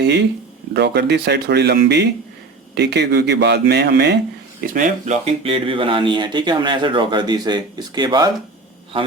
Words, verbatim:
ही draw कर दी, side थोड़ी लंबी, ठीक है, क्योंकि बाद में हमें इसमें ब्लॉकिंग प्लेट भी बनानी है, ठीक है। हमने ऐसे ड्रॉ कर दी इसे। इसके बाद हम